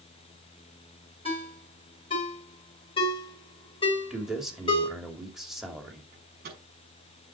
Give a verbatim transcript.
Do this and you will earn a week's salary.